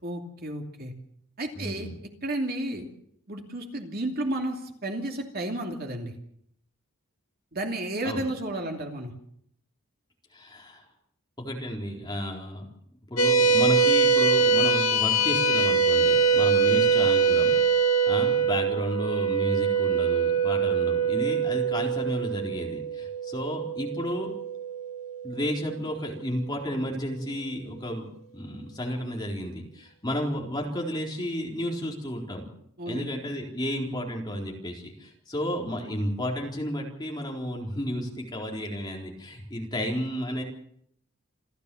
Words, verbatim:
Okay. Okay. అయితే హ్మ్. ఇక్కడండి ఇప్పుడు చూస్తే దీంట్లో మనం స్పెండ్ చేసే టైం ఉంది కదండీ! దాన్ని ఏ అవును. విధంగా చూడాలంటారు మనం? ఒకటండి ఆహ్, ఇప్పుడు మనకి ఇప్పుడు మనం ఒక వర్క్ చేస్తున్నామనుకోండి. మనం న్యూస్ ఛానెల్ చూడం. ఆ! బ్యాక్‌గ్రౌండ్‌లో మ్యూజిక్ ఉండదు. పాటలుండవు. ఇది అది ఖాళీ సమయంలో జరిగేది. సో, ఇప్పుడు దేశంలో ఒక ఇంపార్టెంట్ ఎమర్జెన్సీ ఒక హ్మ్, సంఘటన జరిగింది. మనం వ వర్క్ వదిలేసి న్యూస్ చూస్తూ ఉంటాం. అవునండి. ఎందుకంటే అది ఏ ఇంపార్టెంటో అని జెప్పేసి. సో, మ ఇంపార్టెన్సీని బట్టి మనము న్యూస్‌ని కవర్ జేయడమే అండి. ఈ టైం అనేది